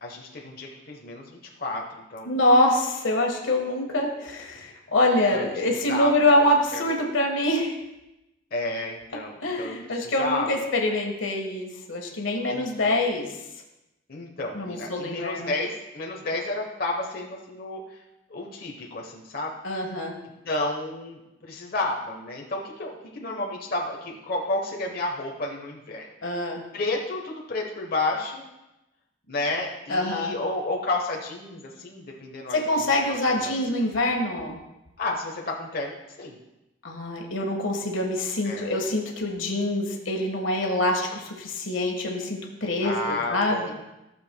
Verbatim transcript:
A gente teve um dia que fez menos vinte e quatro, então Nossa, eu acho que eu nunca Então eu olha, esse número precisava é um porque absurdo pra mim. É, então então eu Acho que eu nunca precisava. experimentei isso, acho que nem menos Então. dez. Então, Não menina, estou aqui menos lembrando. dez menos dez era estava sendo, assim, o o típico, assim, sabe. Aham. Então, precisava, né. Então o que que eu o que que normalmente estava que qual qual seria a minha roupa ali no inverno? Hã. Preto, tudo preto por baixo, né, e Aham. ou ou calça jeans, assim, dependendo Você aqui onde eu consegue usar jeans no inverno? Ah, se você tá com terno, sim. Ai, eu não consigo, eu me sinto eu É. sinto que o jeans ele não é elástico o suficiente, eu me sinto presa, Ah, bom. sabe.